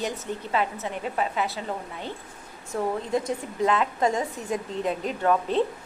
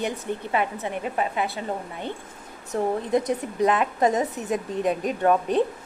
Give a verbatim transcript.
Real స్లీకీ patterns అనేవి ఫ్యాషన్లో ఉన్నాయి. సో ఇది వచ్చేసి బ్లాక్ కలర్ సీజెడ్ బీడ్ అండి, డ్రాప్ బీడ్.